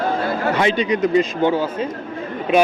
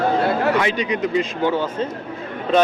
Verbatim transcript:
হাইটে কিন্তু বেশ বড় আছে।